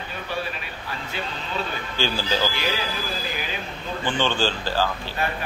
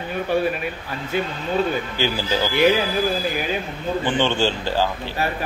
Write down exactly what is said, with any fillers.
അഞ്ച് മുന്നൂറ് വരുന്നുണ്ട്. ഏഴ് അഞ്ഞൂറ് വരുന്നുണ്ട്. ഏഴ് മുന്നൂറ് മുന്നൂറ് വരുന്നുണ്ട്. ആ